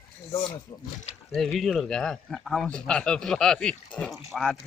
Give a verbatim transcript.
வீடியோல இருக்கா? ஆமா சார்.